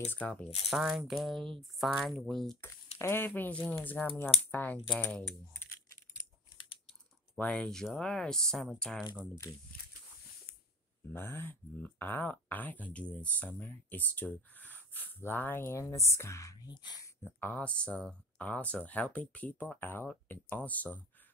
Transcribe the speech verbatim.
It's gonna be a fun day, fun week. Everything is gonna be a fun day. What is your summertime gonna be? My, all I can do in summer is to fly in the sky, and also, also helping people out, and also